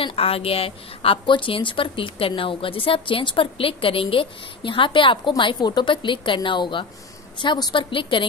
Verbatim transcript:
आ गया है, आपको चेंज पर क्लिक करना होगा। जैसे आप चेंज पर क्लिक करेंगे, यहाँ पे आपको माई फोटो पर क्लिक करना होगा। जैसे आप उस पर क्लिक करेंगे